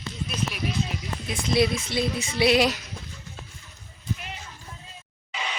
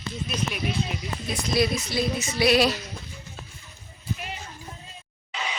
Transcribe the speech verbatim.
दिसले दिसले दिसले दिसले दिसले